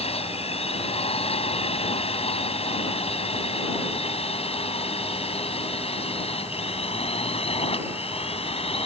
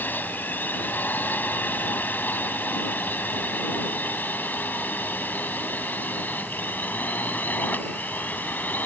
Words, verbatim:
(no speech)